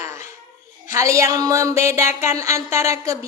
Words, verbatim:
Hal yang membedakan antara kebiasaan